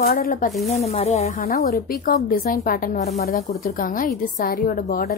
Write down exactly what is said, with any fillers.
பார்டர்ல பாத்தீங்கன்னா இந்த மாதிரி அழகான ஒரு பீகாக் டிசைன் பேட்டர்ன் வர மாதிரி தான் கொடுத்திருக்காங்க. இது சாரியோட பார்டர்.